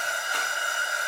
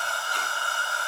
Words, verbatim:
(no speech)